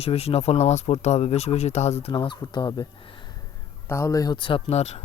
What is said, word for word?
বেশি বেশি নফল নামাজ পড়তে হবে, বেশি বেশি তাহাজ্জুদ নামাজ পড়তে হবে, তাহলেই হচ্ছে আপনার